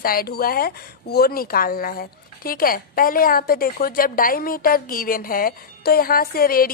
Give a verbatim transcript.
Side हुआ है वो निकालना है। ठीक है, पहले यहाँ पे देखो जब डायमीटर गिवन है तो यहाँ से रेडियस